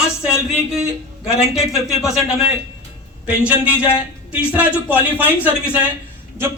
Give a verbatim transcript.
Salary की guaranteed fifty percent हमें pension दी जाए। तीसरा जो क्वालिफाइंग सर्विस है, जो